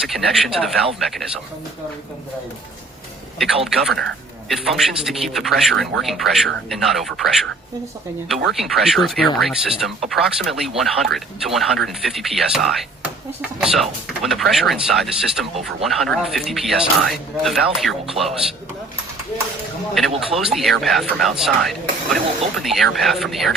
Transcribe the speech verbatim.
a connection to the valve mechanism. It called governor. It functions to keep the pressure in working pressure and not overpressure. The working pressure of air brake system approximately one hundred to one hundred fifty P S I. So, when the pressure inside the system over one hundred fifty P S I, the valve here will close. And it will close the air path from outside, but it will open the air path from the air